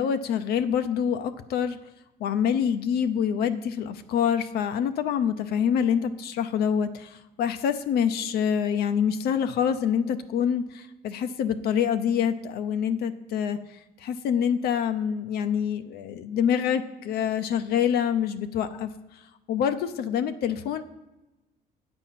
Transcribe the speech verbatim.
دوّة شغال برضه أكتر وعمّال يجيب ويودّي في الأفكار، فأنا طبعًا متفهّمة اللي أنت بتشرحه دوّة، وإحساس مش يعني مش سهل خالص إن أنت تكون بتحس بالطريقة ديّة، أو إن أنت ت تحس إن أنت آمم يعني دماغك شغّالة مش بتوقّف، وبرضه استخدام التليفون